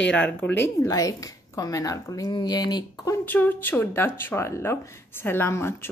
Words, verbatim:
ሼር አድርጉልኝ ላይክ ኮሜንት አድርጉልኝ የኔ ቆንጆች ወዳችኋለሁ ሰላማችሁ